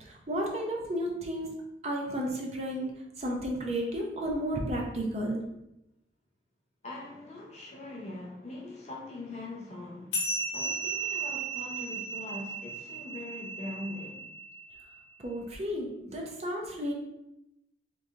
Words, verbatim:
What kind of new things are you considering? Something creative or more practical? I'm not sure yet. Maybe something hands-on. I was thinking about pottery class. It seemed very grounding. Poetry? That sounds really